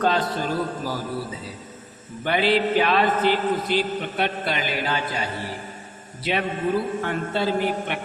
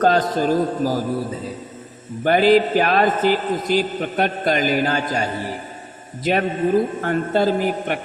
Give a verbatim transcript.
का स्वरूप मौजूद है। बड़े प्यार से उसे प्रकट कर लेना चाहिए। जब गुरु अंतर में प्रकट